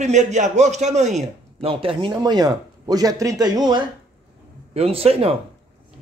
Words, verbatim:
primeiro de agosto é amanhã. Não, termina amanhã. Hoje é trinta e um, é? Eu não sei não.